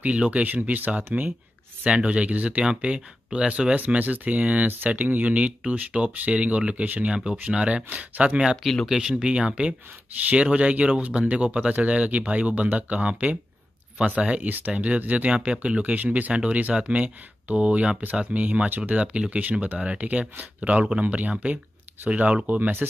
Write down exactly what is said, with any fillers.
आपकी लोकेशन भी साथ में सेंड हो जाएगी। जैसे तो यहाँ पे तो S O S message setting you need to stop sharing और लोकेशन यहाँ पे ऑप्शन आ रहा है। साथ में आपकी लोकेशन भी यहाँ पे शेयर हो जाएगी और उस बंदे को पता चल जाएगा कि भाई वो बंदा कहाँ पे फंसा है इस टाइम। जैसे तो यहाँ पे आपकी लोकेशन भी सेंड हो रही है साथ में, तो यहाँ पे साथ में हिमाचल प्रदेश आपकी लोकेशन बता रहा है, ठीक है। तो राहुल को नंबर यहाँ पे सॉरी राहुल को मैसेज